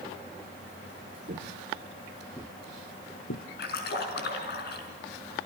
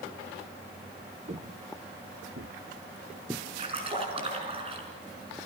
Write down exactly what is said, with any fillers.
(no speech)